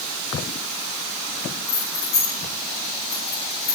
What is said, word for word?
(no speech)